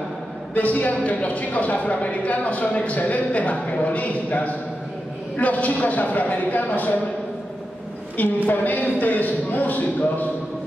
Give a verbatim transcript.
Decían que los chicos afroamericanos son excelentes basquetbolistas, los chicos afroamericanos son imponentes músicos,